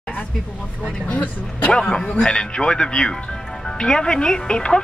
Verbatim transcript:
Ask people what floor they went to. Welcome and enjoy the views. Bienvenue et profitez.